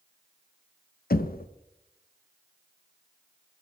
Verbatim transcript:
(no speech)